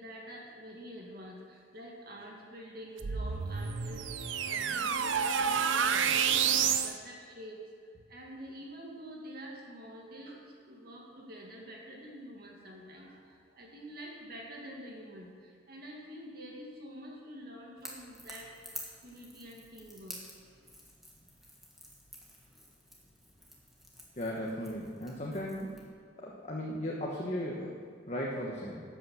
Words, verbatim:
that are very advanced, like arch building, log arches, shapes, and even though they are small, they work together better than humans sometimes. I think like better than the human, and I feel there is so much to learn from that unity and teamwork. Yeah, definitely. And sometimes, uh, I mean, you're absolutely right for the same.